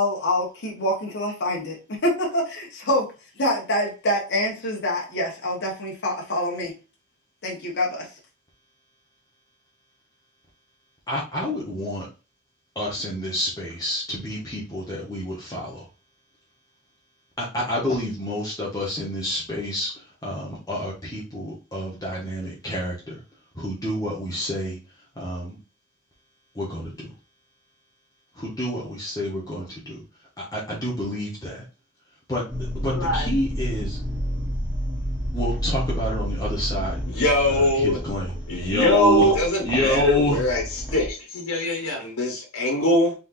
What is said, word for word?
I'll, I'll keep walking till I find it. So that, that, that answers that. Yes, I'll definitely fo- follow me. Thank you. God bless. I, I would want us in this space to be people that we would follow. I, I believe most of us in this space um, are people of dynamic character who do what we say um, we're going to do. Who do what we say we're going to do. I, I do believe that. But but the key is, we'll talk about it on the other side. Yo, uh, Glenn. Yo, yo, doesn't yo. Matter where I stick. Yeah, yeah, yeah. This angle